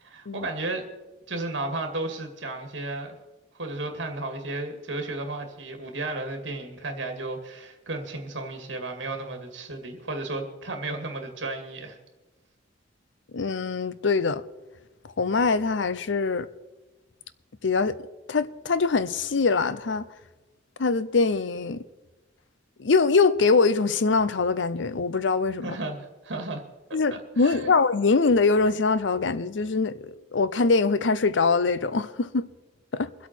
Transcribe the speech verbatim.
我感觉就是哪怕都是讲一些或者说探讨一些哲学的话题，伍迪·艾伦的电影看起来就更轻松一些吧，没有那么的吃力，或者说他没有那么的专业。嗯，对的，红麦它还是比较，它它就很细了，它它的电影又又给我一种新浪潮的感觉，我不知道为什么，就是你让我隐隐的有种新浪潮的感觉，就是那我看电影会看睡着的那种。